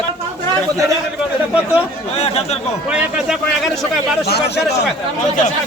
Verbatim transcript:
কত এক হাজার কো এক হাজার কো এগারোশো টাকা বারোশো টাকা তেরোশো টাকা